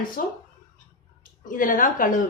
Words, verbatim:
so இதில் தான் கழுவு